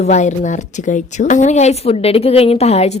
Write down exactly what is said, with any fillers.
വയറ് നിറച്ച് കഴിച്ചു. അങ്ങനെ ഗൈസ് ഫുഡ് അടിക്ക് കഴിഞ്ഞ് താഴെ